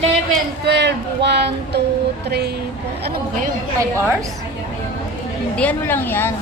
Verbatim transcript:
eleven, twelve, one, two, three, four. Ano ba kayo? five hours? Hindi, ano lang yan.